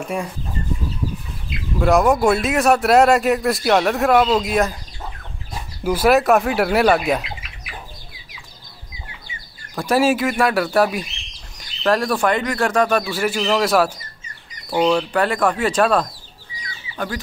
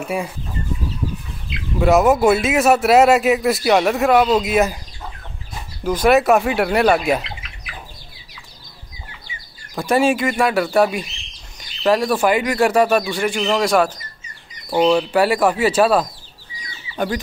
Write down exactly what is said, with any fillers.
हैं। ब्रावो गोल्डी के साथ रह रह के एक तो इसकी हालत ख़राब हो गई है, दूसरा ये काफ़ी डरने लग गया। पता नहीं क्यों इतना डरता अभी। पहले तो फाइट भी करता था दूसरे चूज़ों के साथ और पहले काफ़ी अच्छा था, अभी तो